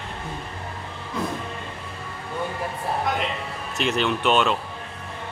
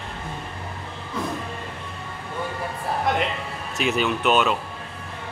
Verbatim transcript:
Sì che sei un toro.